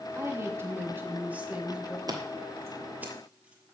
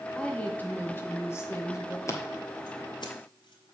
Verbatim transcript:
I hate to mention this lemon girl.